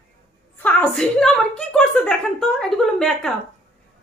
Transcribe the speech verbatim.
ফাজিল আমার কি করছে দেখেন তো, এটা বলে মেকআপ।